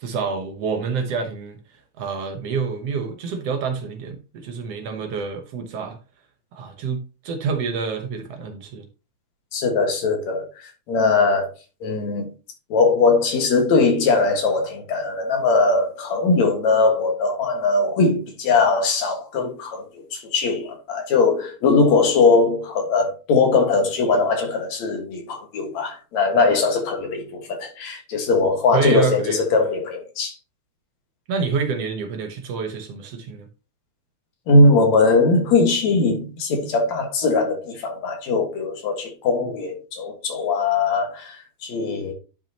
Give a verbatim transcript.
至少我们的家庭呃没有没有，就是比较单纯一点，就是没那么的复杂啊，就这特别的特别的感恩是。是的，是的。那嗯，我我其实对于家人来说，我挺感恩的。那么朋友呢，我的话呢，会比较少跟朋友出去玩吧。就如如果说和呃多跟朋友出去玩的话，就可能是女朋友吧。那那也算是朋友的一部分，就是我花最多时可以啊，间就是跟可以啊。女朋友一起。那你会跟你的女朋友去做一些什么事情呢？嗯，我们会去一些比较大自然的地方吧，就比如说去公园走走啊，去